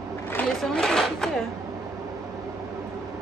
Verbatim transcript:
E esse eu não sei o que é.